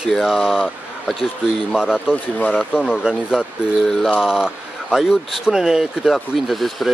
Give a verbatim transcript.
a acestui maraton, film maraton organizat la Aiud. Spune-ne câteva cuvinte despre